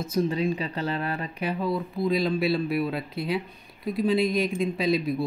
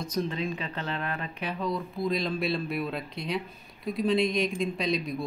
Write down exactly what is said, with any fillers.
बहुत सुंदर इनका कलर आ रखा है और पूरे लंबे लंबे हो रखे हैं क्योंकि मैंने ये एक दिन पहले भिगो